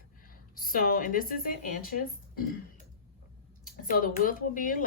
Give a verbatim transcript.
So, and this is in inches. So the width will be eleven.